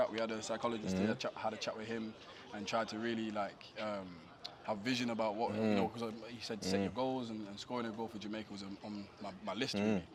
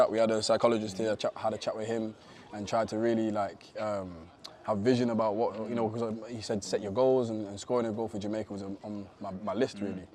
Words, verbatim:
We had a psychologist mm-hmm. here, had a chat with him, and tried to really like um, have vision about what mm-hmm. you know. Because he said set mm-hmm. your goals, and, and scoring a goal for Jamaica was on my, my list mm-hmm. really.